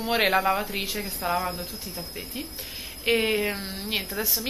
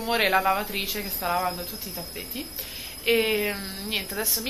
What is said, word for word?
rumore la lavatrice che sta lavando tutti i tappeti. E niente, adesso mi